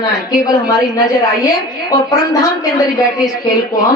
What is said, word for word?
केवल हमारी नजर आई है और परमधाम के अंदर ही बैठे इस खेल को हम